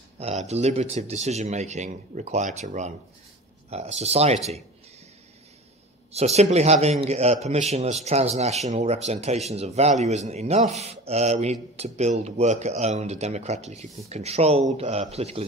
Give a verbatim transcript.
uh, deliberative decision-making required to run uh, a society. So simply having uh, permissionless transnational representations of value isn't enough. Uh, we need to build worker-owned and democratically controlled uh, political